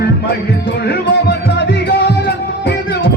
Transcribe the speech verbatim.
மகிழ் சொல்வார்